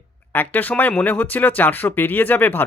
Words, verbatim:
একটা সময় মনে হচ্ছিল চারশো পেরিয়ে যাবে ভারত।